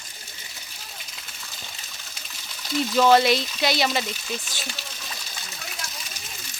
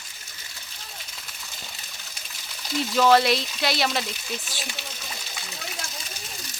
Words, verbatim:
কি জল, এইটাই আমরা দেখতে এসেছি।